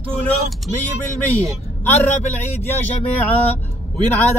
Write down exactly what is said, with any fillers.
مية بالمية قرب العيد يا جماعة وينعاد